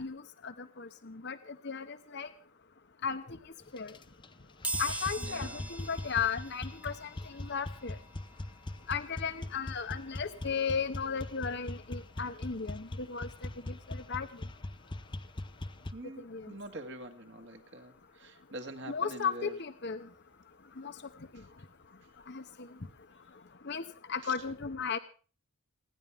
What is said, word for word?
use other person, but there is like everything is fair. I can't say everything, but yeah, ninety percent things are fair until and uh, unless they know that you are an, an Indian, because that behaves very badly with Mm, Indians. not everyone, you know, like uh, doesn't happen Most of the anywhere. people, most of the people I have seen, means according to my